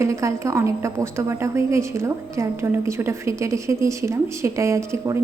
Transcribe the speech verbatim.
আসলে কালকে অনেকটা পোস্ত বাটা হয়ে গেছিলো, যার জন্য কিছুটা ফ্রিজে রেখে দিয়েছিলাম, সেটাই আজকে করে